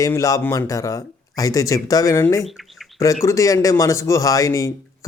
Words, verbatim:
ఏమి లాభం అంటారా? అయితే చెప్తా వినండి. ప్రకృతి అంటే మనసుకు హాయిని,